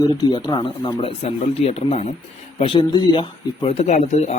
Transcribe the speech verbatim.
ഇതൊരു തിയേറ്ററാണ്, നമ്മുടെ സെൻട്രൽ തിയേറ്ററിനാണ്. പക്ഷെ എന്ത് ചെയ്യുക, ഇപ്പോഴത്തെ കാലത്ത്